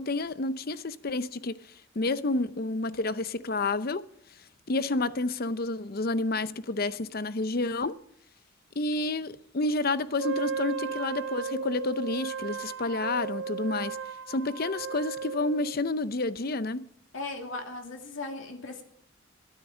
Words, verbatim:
tenho, não tinha essa experiência de que mesmo um, um material reciclável ia chamar a atenção do, dos animais que pudessem estar na região e me gerar depois um transtorno de ter que ir lá depois recolher todo o lixo que eles espalharam e tudo mais. São pequenas coisas que vão mexendo no dia a dia, né? É, eu, às vezes a impressão...